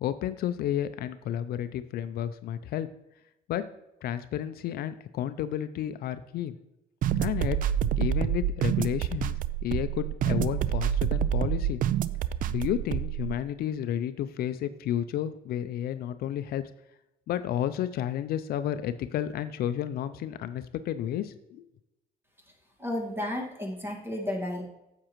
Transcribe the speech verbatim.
Open source A I and collaborative frameworks might help, but transparency and accountability are key. And yet, even with regulations, A I could evolve faster than policy. Do you think humanity is ready to face a future where A I not only helps but also challenges our ethical and social norms in unexpected ways? Uh, that exactly the dial.